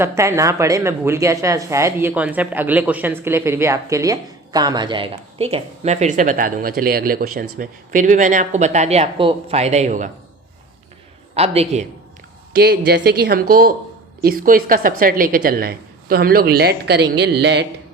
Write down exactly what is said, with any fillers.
सकता है ना पढ़े, मैं भूल गया था शायद, ये कॉन्सेप्ट अगले क्वेश्चंस के लिए फिर भी आपके लिए काम आ जाएगा, ठीक है। मैं फिर से बता दूंगा, चलिए अगले क्वेश्चंस में, फिर भी मैंने आपको बता दिया, आपको फ़ायदा ही होगा। अब देखिए कि जैसे कि हमको इसको इसका सबसेट लेके चलना है, तो हम लोग लेट करेंगे, लेट